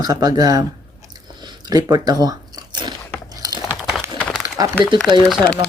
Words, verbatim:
Kapag uh, report ako. Update kayo sa ano